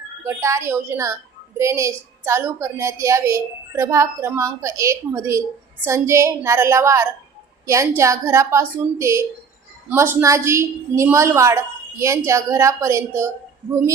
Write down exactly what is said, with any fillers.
गटार योजना ड्रेनेज चालू करण्यात यावे। प्रभाग क्रमांक एक मधील संजय नारलावार यांच्या घरापासून ते मशनाजी निमलवाड यांच्या घरापर्यंत भूमी